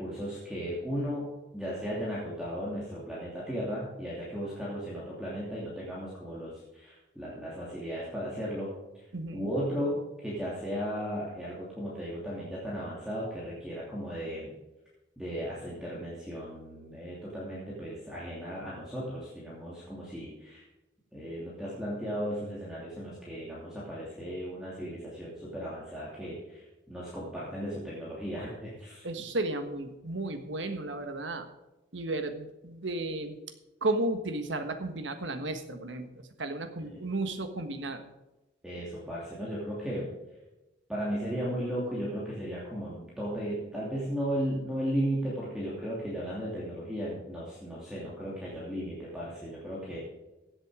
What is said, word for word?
Recursos que uno, ya se hayan agotado en nuestro planeta Tierra y haya que buscarlos en otro planeta y no tengamos como los, la- las facilidades para hacerlo, u Ujú. otro que ya sea eh, algo, como te digo, también ya tan avanzado que requiera como de, de hasta intervención eh, totalmente pues ajena a nosotros, digamos como si eh, ¿no te has planteado esos escenarios en los que, digamos, aparece una civilización súper avanzada que nos comparten de su tecnología? Eso sería muy, muy bueno, la verdad. Y ver de cómo utilizarla combinada con la nuestra, por ejemplo, sacarle una com- un uso combinado. Eso, parce, ¿no? Yo creo que para mí sería muy loco y yo creo que sería como un tope, tal vez no el, no el límite, porque yo creo que ya hablando de tecnología, no, no sé, no creo que haya un límite, parce. Yo creo que